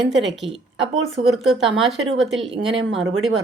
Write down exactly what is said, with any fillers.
തിരക്കി. അപ്പോൾ സുഹൃത്ത് തമാശ രൂപത്തിൽ ഇങ്ങനെ മറുപടി പറഞ്ഞു.